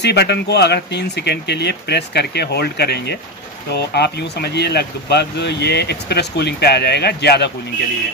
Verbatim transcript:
इसी बटन को अगर तीन सेकेंड के लिए प्रेस करके होल्ड करेंगे तो आप यूँ समझिए लगभग ये एक्सप्रेस कूलिंग पे आ जाएगा, ज़्यादा कूलिंग के लिए।